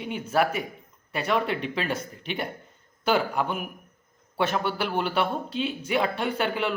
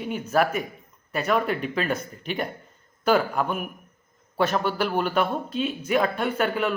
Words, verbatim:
जाते त्याच्यावर ते डिपेंड असते. ठीक आहे, तर आपण कशाबद्दल बोलत आहोत की जे अठ्ठावीस तारखेला